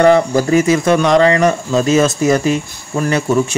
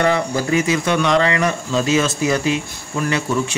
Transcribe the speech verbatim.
बद्रीतीर्थ नारायण नदी अस्ति अति पुण्य कुरुक्षेत्र